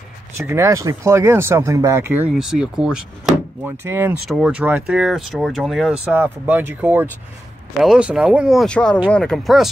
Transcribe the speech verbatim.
So you can actually plug in something back here. You can see, of course, one ten, storage right there, storage on the other side for bungee cords. Now listen, I wouldn't want to try to run a compressor